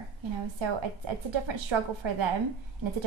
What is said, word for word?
you know, so it's, it's a different struggle for them, and it's a